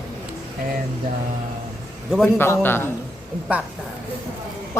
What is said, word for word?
And uh, gawin mo Impacta. Impacta.